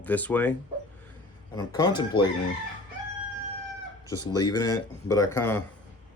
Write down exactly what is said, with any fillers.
this way. And I'm contemplating just leaving it, but I kind of